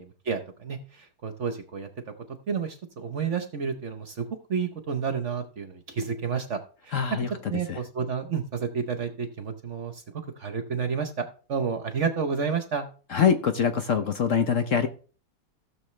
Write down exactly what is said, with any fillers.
ケアとかね、こう当時こうやってたことっていうのも一つ思い出してみるっていうのもすごくいいことになるなっていうのに気づけました。ああ、良なんかちょっとね、ごかったです。相談、うん、させていただいて気持ちもすごく軽くなりました。どうもありがとうございました。はい、こちらこそご相談いただきあり